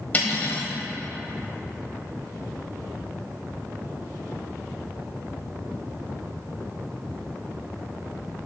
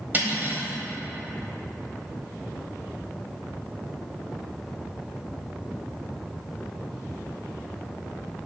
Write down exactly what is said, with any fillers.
(no speech)